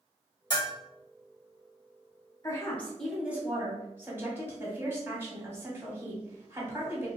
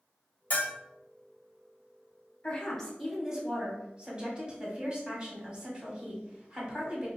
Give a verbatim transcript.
Perhaps even this water, subjected to the fierce action of central heat, had partly been